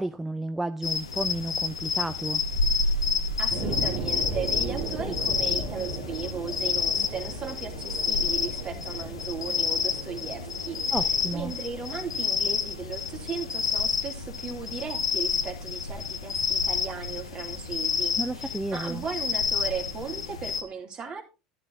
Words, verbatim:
con un linguaggio un po' meno complicato? Assolutamente, degli autori come Italo Svevo o Jane Austen sono più accessibili rispetto a Manzoni o Dostoevsky, Ottimo. mentre i romanzi inglesi dell'Ottocento sono spesso più diretti rispetto di certi testi italiani o francesi. Non lo Ma sapevo. vuoi un autore ponte per cominciare?